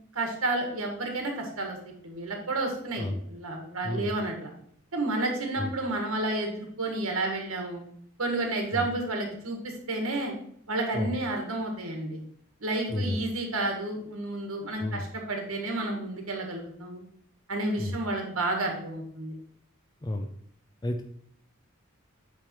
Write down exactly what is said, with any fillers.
కష్టాలు ఎవ్వరికైనా కష్టాలొస్తాయి. ఇప్పుడు వీళ్ళకి కూడా వస్తున్నాయి. అవును. ల హ్మ్. లేవనట్లా. అంటే మన హ్మ్. చిన్నప్పుడు మనం అలా ఎదుర్కొని ఎలా వెళ్ళాము, కొన్ని కొన్ని హ్మ్. ఎగ్జాంపుల్స్ వాళ్ళకి చూపిస్తేనే అవును. వాళ్ళకన్నీ అర్థమవుతాయండి. లైఫ్ నిజంగా. ఈజీ కాదు. ముందు ముందు మనం హ్మ్. కష్టపడితేనే మనం ముందుకెళ్ళగలుగుతాం అనే హ్మ్. విషయం వాళ్ళకి బాగా అర్థమవుతుంది. అవును. అయితే